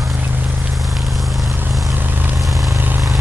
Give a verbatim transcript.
(no speech)